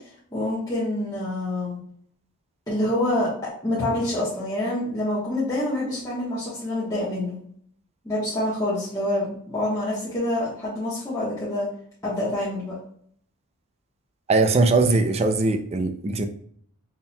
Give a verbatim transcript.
وممكن آه، اللي هو ما اتعاملش اصلا. يعني انا لما بكون متضايقه ما بحبش اتعامل مع الشخص اللي انا متضايقه منه، ما بحبش اتعامل خالص. اللي هو بقعد مع نفسي كده لحد ما اصفى، وبعد كده ابدا اتعامل بقى. ايوه، بس انا مش قصدي مش قصدي ال... انت